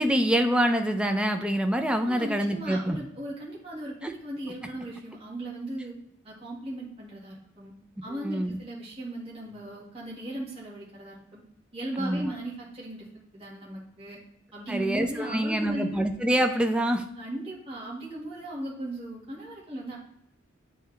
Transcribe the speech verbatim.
இது இயல்பானது தானே அப்படிங்கிற மாரி அவங்க அத அது கடந்து நிச்சயமா ஒரு போய்ப்பாங்க. ஒரு கண்டிப்பா அது ஒரு பெண்ணுக்கு வந்து இயல்பான ஒரு விஷயம். அவங்கள வந்து அ காம்ப்ளிமெண்ட் பண்றதா இருக்கட்டும். அவங்களுக்கு ம். சில விஷயம் வந்து நம்ப உட்கார்ந்து நேரம் செலவழிக்கிறதா இருக்கட்டும். இயல்பாவே ஆமா. மேனுஃபேக்சரிங் டிஃபெக்ட் தான நமக்கு. சரியா அப்படிங்கும்போது சொன்னீங்க. அவங்க நம்ம வந்து படிச்சதே அப்படிதான். கண்டிப்பா. அப்படிங்கும்போது அவங்க கொஞ்சம் கணவர்கள் வந்து